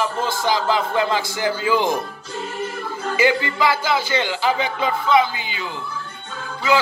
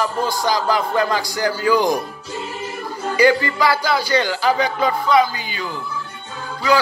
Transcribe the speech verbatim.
Bon sabbat frère Maxime yo. Et puis partagez avec l'autre famille yo.